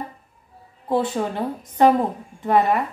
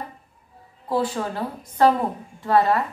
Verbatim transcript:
કોષોનો સમૂહ દ્વારા